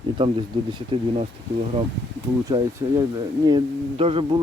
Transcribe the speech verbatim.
І там десь до десять-дванадцять кілограм виходить. Я, ні, навіть було